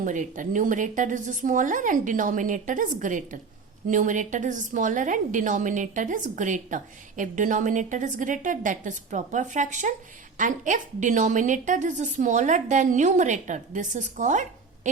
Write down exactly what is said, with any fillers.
numerator. Numerator is smaller and denominator is greater. Numerator is smaller and denominator is greater. If denominator is greater, that is proper fraction. And if denominator is smaller than numerator, this is called